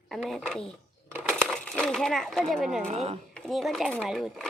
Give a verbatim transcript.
เอาแม่ตีนี่ชนะก็จะเป็นแบบนี้อันนี้ก็จะหัวหลุด